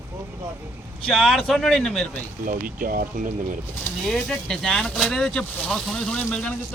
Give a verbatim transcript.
ਚਾਰ ਸੌ ਨੜਿਨਵੇਂ ਰੁਪਏ। ਲਓ ਜੀ ਚਾਰ ਸੌ ਨੜਿਨਵੇਂ ਰੁਪਏ ਰੇਟ। ਡਿਜ਼ਾਈਨ ਕਲਰ ਇਹਦੇ ਚ ਬਹੁਤ ਸੋਹਣੇ ਸੋਹਣੇ ਮਿਲ ਜਾਣਗੇ।